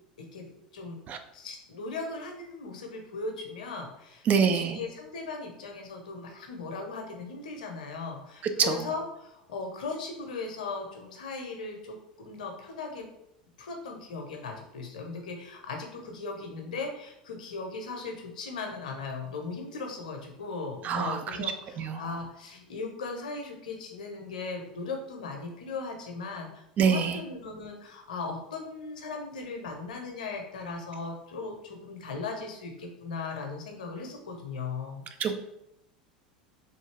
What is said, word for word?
이렇게 좀 노력을 하는 모습을 보여주면 네. 이게 상대방 입장에서도 막 뭐라고 하기는 힘들잖아요. 그쵸. 그래서 어 그런 식으로 해서 좀 사이를 쪼끔 더 편하게 풀었던 기억이 아직도 있어요. 근데 그게 아직도 그 기억이 있는데 그 기억이 사실 좋지만은 않아요. 너무 힘들었어 가지고. 어 아 그래서 그러셨군요. 아 이웃과 사이좋게 지내는 게 노력도 많이 필요하지만 또 네. 한편으로는 아 '어떤 사람들을 만나느냐에 따라서 또 조금 달라질 수 있겠구나.'라는 생각을 했었거든요. 좀